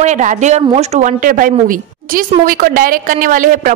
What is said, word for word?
राधे और most wanted भाई movie, जिस मूवी को डायरेक्ट करने वाले हैं